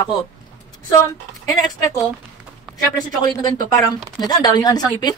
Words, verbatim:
ako. So, ina-expect ko, syempre si chocolate na ganito, parang, ganda, ang dami yung anas ng ipin.